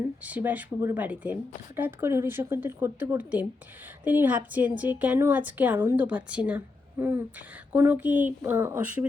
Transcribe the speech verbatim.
শ্রীবাসবাবুর বাড়িতে হঠাৎ করে হরিসংকীর্তন করতে করতে তিনি ভাবছেন যে কেন আজকে আনন্দ পাচ্ছি না, হুম কোনো কি অসুবিধা